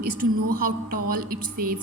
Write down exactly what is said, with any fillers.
is to know how tall its waves